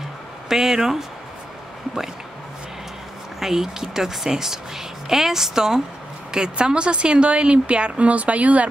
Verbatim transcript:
pero bueno, ahí quito exceso. Esto que estamos haciendo de limpiar nos va a ayudar